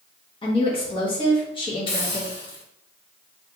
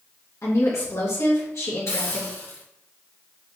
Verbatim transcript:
A new explosive? She interrupted.